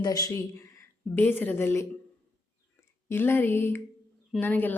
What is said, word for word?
ಶ್ರೀ ಬೇಸರದಲ್ಲಿ. ಇಲ್ಲ ರೀ, ನನಗೆಲ್ಲ